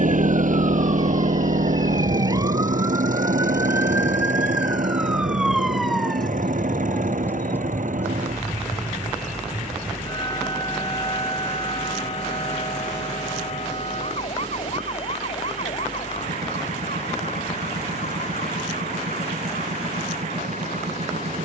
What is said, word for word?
(no speech)